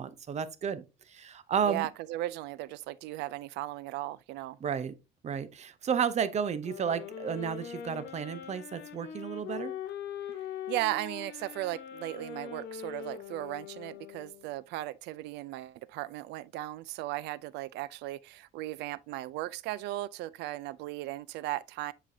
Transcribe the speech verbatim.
So that's good. Yeah, Um 'cause originally they're just like, "Do you have any following at all?" You know? Right, right. So how's that going? Do you feel like, uh, now that you've got a plan in place that's working a little better? Yeah, I mean, except for, like, lately, my work sort of, like, threw a wrench in it because the productivity in my department went down, so I had to, like, actually revamp my work schedule to kinda bleed into that time